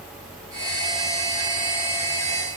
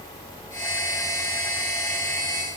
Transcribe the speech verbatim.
(no speech)